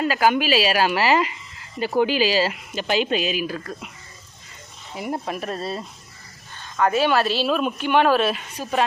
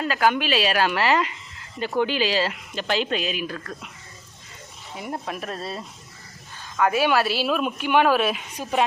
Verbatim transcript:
இந்த கம்பியில் ஏறாமல் இந்த கொடியில் இந்த பைப்பில் ஏறின்னு இருக்கு. என்ன பண்ணுறது? அதே மாதிரி இன்னொரு முக்கியமான ஒரு சூப்பரான